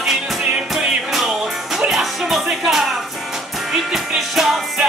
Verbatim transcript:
Один из них выехал в ляжем музыкант, и ты пришелся.